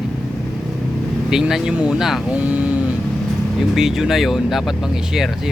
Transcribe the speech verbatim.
tingnan nyo muna kung yung video na yon dapat bang i-share kasi